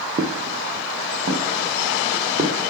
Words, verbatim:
(no speech)